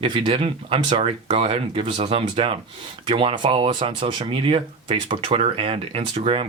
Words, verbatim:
If you didn't, I'm sorry. Go ahead and give us a thumbs down. If you want to follow us on social media, Facebook, Twitter, and Instagram,